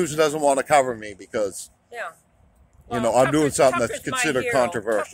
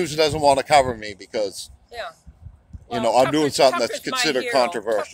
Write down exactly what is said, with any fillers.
News doesn't want to cover me because, yeah. well, you know, I'm doing something that's considered controversial.